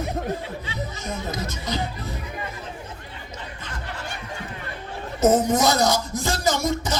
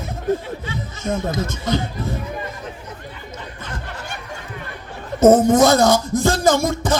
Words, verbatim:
Omuwala nze namuta